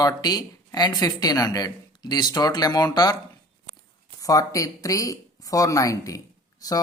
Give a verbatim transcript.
forty and fifteen hundred. This total amount are forty-three four ninety.